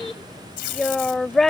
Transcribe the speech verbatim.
You're right.